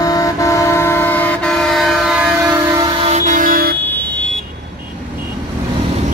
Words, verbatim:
(no speech)